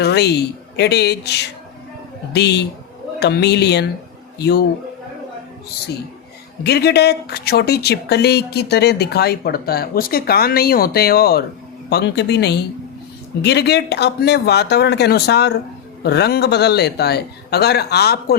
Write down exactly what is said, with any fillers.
tree. It is the chameleon you see. गिरगिट एक छोटी छिपकली की तरह दिखाई पड़ता है. उसके कान नहीं होते और पंख भी नहीं. गिरगिट अपने वातावरण के अनुसार रंग बदल लेता है. अगर आपको